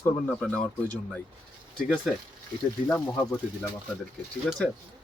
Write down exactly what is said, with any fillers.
করবেন না, আপনার নেওয়ার প্রয়োজন নাই। ঠিক আছে, এটা দিলাম মহাব্বতে দিলাম আপনাদেরকে। ঠিক আছে।